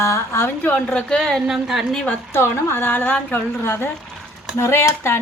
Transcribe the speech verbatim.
அவிஞ்சு கொண்டிருக்கு, இன்னும் தண்ணி வற்றணும். அதால் தான் சொல்கிறது, நிறைய தண்ணி